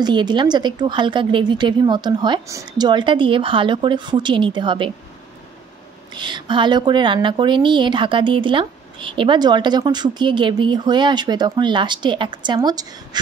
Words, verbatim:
দিয়ে দিলাম যাতে একটু হালকা গ্রেভি গ্রেভি মতন হয়। জলটা দিয়ে ভালো করে ফুটিয়ে নিতে হবে। ভালো করে রান্না করে নিয়ে ঢাকা দিয়ে দিলাম। এবার জলটা যখন শুকিয়ে গ্রেভি হয়ে আসবে তখন লাস্টে এক চামচ